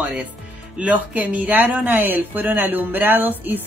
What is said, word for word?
Los que miraron a él fueron alumbrados y